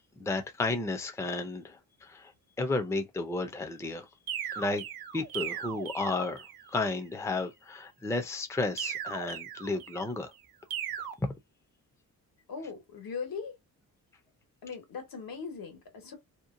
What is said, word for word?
that kindness can ever make the world healthier. Like people who are kind have less stress and live longer. Oh, really? I mean, that's amazing. So,